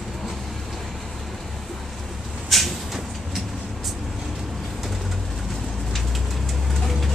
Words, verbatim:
(no speech)